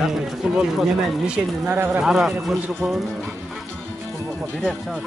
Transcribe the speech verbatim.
Немен, нешені нараға керек болдырып қойын. Бұл берек